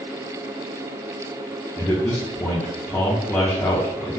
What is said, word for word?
And at this point, Tom flashed out of